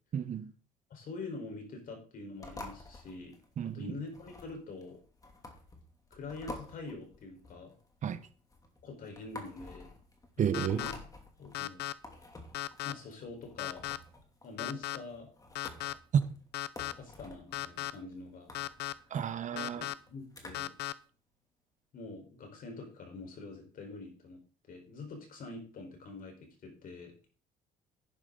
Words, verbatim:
うん。そういうのも見てたっていうのもありますし、うん。あと犬猫になると、クライアント対応っていうか、はい。こう大変なんで、ええ。そうまあ、訴訟とか、まあ、モンスターカスタマーみたいな感じのが、ああ。もう学生の時からもうそれは絶対無理と思って、ずっと畜産一本って考えてきてて、